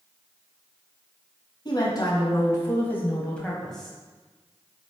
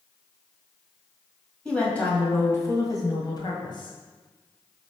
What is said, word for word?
He went down the road full of his noble purpose.